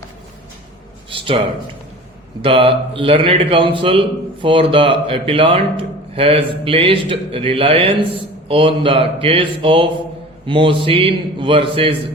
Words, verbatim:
Start. The Learned Counsel for the appellant has placed reliance on the case of Mohsin versus